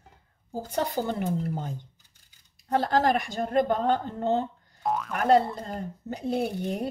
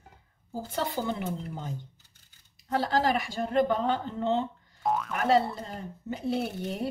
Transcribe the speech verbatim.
وبتصفوا منهم المي. هلا انا رح جربها انه على المقلايه